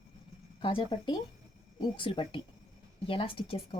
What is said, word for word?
కాజా పట్టి, ఊక్సులు పట్టి ఎలా స్టిచ్ చేసుకోవాలి